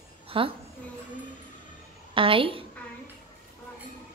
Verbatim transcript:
Hả? Ai?